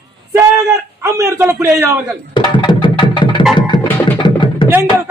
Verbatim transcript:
சேகர் அம்மையார் சொல்லக்கூடிய அவர்கள் எங்கள்